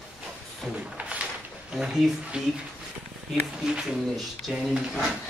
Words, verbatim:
So, uh, Heave Peak, Heave Peak English, Chinese.